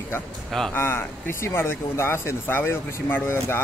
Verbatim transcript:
ಕೃಷಿ ಮಾಡೋದಕ್ಕೆ ಒಂದು ಆಸೆ, ಸಾವಯವ ಕೃಷಿ ಮಾಡುವಂತ